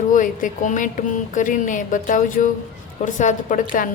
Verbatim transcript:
હોય તે કોમેન્ટ કરીને બતાવજો. વરસાદ પડતા